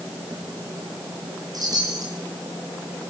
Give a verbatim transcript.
(no speech)